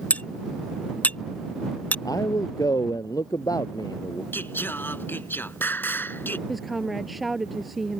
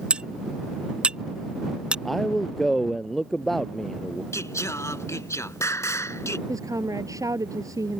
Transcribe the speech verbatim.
I will go and look about me in the world. Good job, good job. Good. His comrades shouted to see him